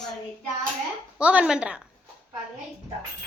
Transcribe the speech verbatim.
Open பண்றேன் பாருங்க.